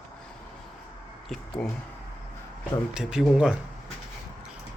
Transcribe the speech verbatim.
있고, 그다음 대피 공간